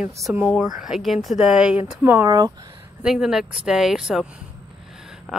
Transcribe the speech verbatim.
some more again today and tomorrow. I think the next day. So